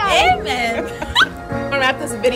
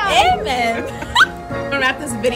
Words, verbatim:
Amen. I'm gonna wrap this video.